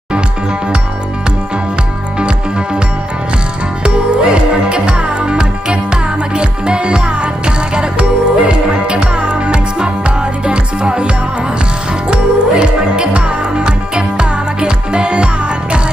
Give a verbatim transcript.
(no speech)